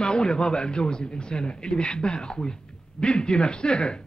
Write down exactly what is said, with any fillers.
معقول يا بابا اتجوز الانسانه اللي بيحبها اخويا؟ بنتي نفسها